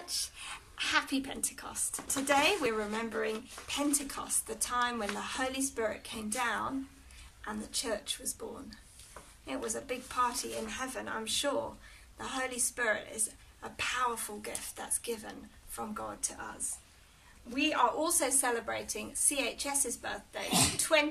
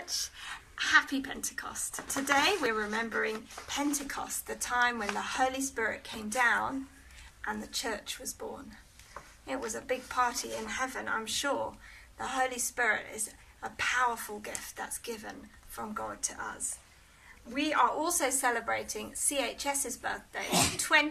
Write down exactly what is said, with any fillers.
Happy Pentecost. Today we're remembering Pentecost, the time when the Holy Spirit came down and the church was born. It was a big party in heaven, I'm sure. The Holy Spirit is a powerful gift that's given from God to us. We are also celebrating C H S's birthday,